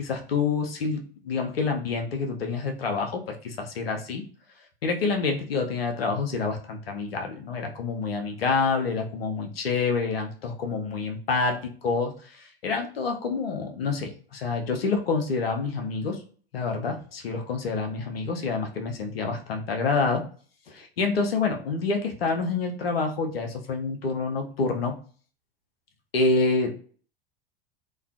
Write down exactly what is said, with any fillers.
Quizás tú, si digamos que el ambiente que tú tenías de trabajo, pues quizás sí era así. Mira que el ambiente que yo tenía de trabajo sí era bastante amigable, ¿no? Era como muy amigable, era como muy chévere, eran todos como muy empáticos, eran todos como, no sé, o sea, yo sí los consideraba mis amigos, la verdad, sí los consideraba mis amigos y además que me sentía bastante agradado. Y entonces, bueno, un día que estábamos en el trabajo, ya eso fue en un turno nocturno, eh,